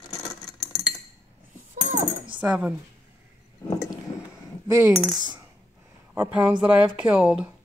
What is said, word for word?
Seven. Seven. These are pounds that I have killed